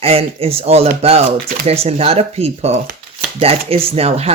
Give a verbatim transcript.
and it's all about, there's a lot of people that is now